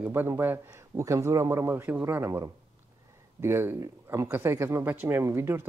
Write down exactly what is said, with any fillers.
بعدم باید او کم زور آمارم و بخیم زوران آمارم دیگه ام کسایی که از من بچه میام ویدیو